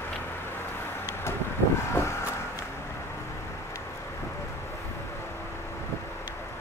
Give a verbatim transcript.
(no speech)